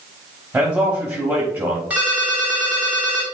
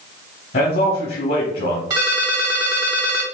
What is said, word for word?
Hands off if you're late, John.